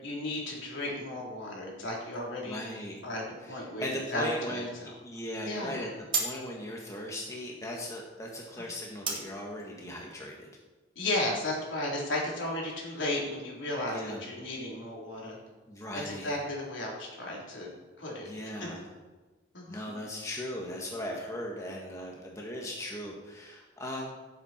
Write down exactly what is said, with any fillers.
you need to drink more water. It's like you already Right. are at the point where At the you gotta point when drink y some. yeah, you're right, at the point when you're thirsty, that's a that's a clear signal that you're already dehydrated. Yes, that's right. It's like it's already too late when you realize Yeah. that you're needing more water. That's Right. exactly the way I was trying to put it. Yeah. No, Mhm. that's true, that's what I've heard, and, uh, but but it is true. Um